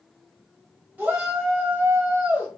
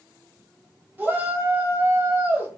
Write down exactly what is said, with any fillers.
Woo!